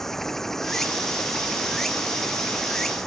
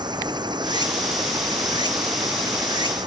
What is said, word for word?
(no speech)